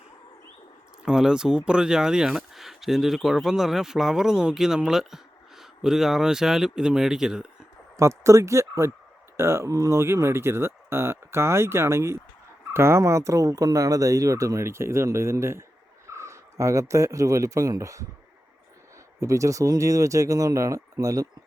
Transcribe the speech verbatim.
നല്ല സൂപ്പർ ജാതിയാണ്. പക്ഷേ ഇതിൻ്റെ ഒരു കുഴപ്പമെന്ന് പറഞ്ഞാൽ ഫ്ലവർ നോക്കി നമ്മൾ ഒരു കാരണവശാലും ഇത് മേടിക്കരുത്. പത്രിക്ക് നോക്കി മേടിക്കരുത്. കായ്ക്കാണെങ്കിൽ കാ മാത്രം ഉൾക്കൊണ്ടാണ് ധൈര്യമായിട്ട് മേടിക്കുക. ഇത് കണ്ടോ, ഇതിൻ്റെ അകത്തെ ഒരു വലിപ്പം കണ്ടോ. ഇപ്പോൾ ഇച്ചിരി സൂം ചെയ്ത് വെച്ചേക്കുന്നതുകൊണ്ടാണ്, എന്നാലും